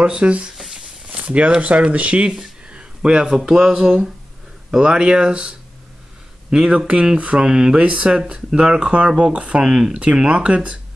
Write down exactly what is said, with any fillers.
Horses. The other side of the sheet we have a Plusle, Larias, Nidoking from base set, Dark Arbok from Team Rocket,